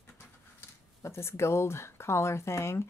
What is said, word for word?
with this gold collar thing.